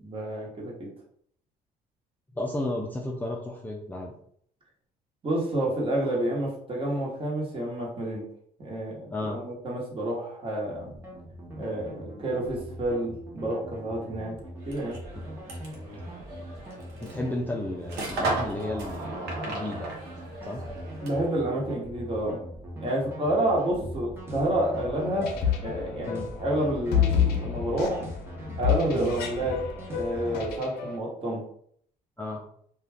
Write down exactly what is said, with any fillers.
ده كده كده. انت اصلا لما بتسافر القاهره بتروح فين في العالم؟ بص، هو في الأغلب يا إما في التجمع الخامس يا إما في مدينتي. آه، في اه. التجمع الخامس بروح آه، آه، كايرو فيستيفال، بروح كافيهات هناك كده يعني. بتحب انت ال- الاماكن اللي هي الجديده، صح؟ بحب الأماكن الجديدة آه. يعني في القاهرة، بص القاهرة أغلبها آه، يعني أغلب ال- لما بروح أغلب الأولاد ساعات في المقطم. اه.